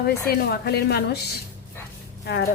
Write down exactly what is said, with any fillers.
হয়েছে নোয়াখালীর মানুষ আর